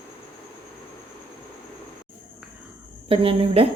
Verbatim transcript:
അപ്പം ഞാനിവിടെ